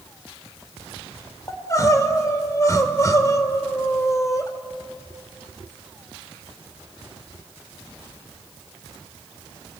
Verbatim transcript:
(no speech)